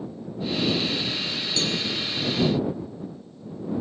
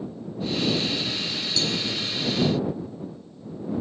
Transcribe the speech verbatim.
(no speech)